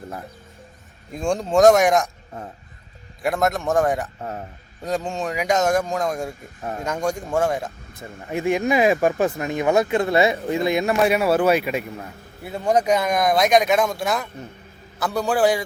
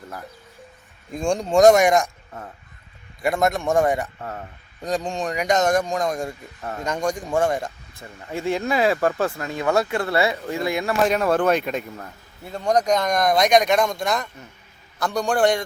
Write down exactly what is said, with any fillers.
இது வந்து முத வயரா கடமாட்டில் முத வயரா ரெண்டாவது வகை மூணாவது வகை இருக்குது. நாங்கள் வச்சுக்க முத வயரா. சரிண்ணா. இது என்ன பர்பஸ்ண்ணா நீங்கள் வளர்க்குறதுல இதில் என்ன மாதிரியான வருவாய் கிடைக்கும்ண்ணா? இது முத வயக்காடு கிடாமத்துனா ஐம்பது மூணு விளையாடு